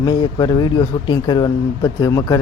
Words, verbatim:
મેં એકવાર video shooting કર્યો અને બધે મગર